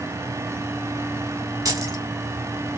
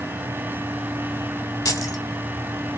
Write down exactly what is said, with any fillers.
(no speech)